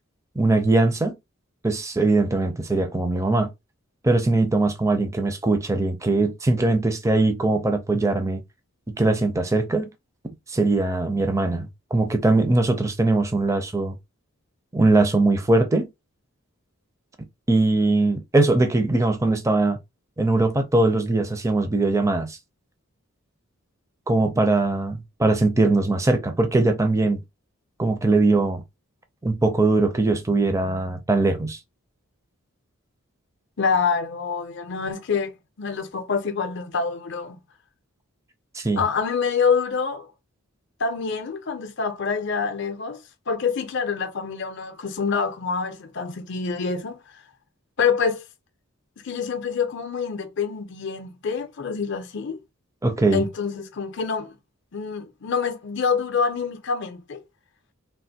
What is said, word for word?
Una guianza, pues evidentemente sería como mi mamá, pero si necesito más como alguien que me escuche, alguien que simplemente esté ahí como para apoyarme y que la sienta cerca, sería mi hermana. Como que también nosotros tenemos un lazo, un lazo muy fuerte y eso, de que digamos cuando estaba en Europa todos los días hacíamos videollamadas como para, para sentirnos más cerca, porque ella también como que le dio un poco duro que yo estuviera tan lejos. Claro, obvio, no, es que a los papás igual les da duro. Sí, A, a mí me dio duro también cuando estaba por allá lejos, porque sí, claro, la familia uno acostumbrado como a verse tan seguido y eso, pero pues es que yo siempre he sido como muy independiente, por decirlo así, ok, entonces como que no, mm, no me dio duro anímicamente,